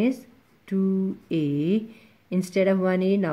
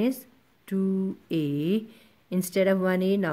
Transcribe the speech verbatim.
is two a. Instead of one a, now